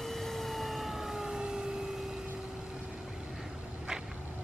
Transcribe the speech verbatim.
(no speech)